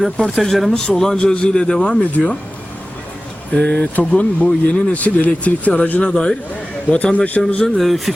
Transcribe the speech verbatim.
Röportajlarımız olanca hızıyla devam ediyor. E, TOGG'un bu yeni nesil elektrikli aracına dair vatandaşlarımızın e, fikri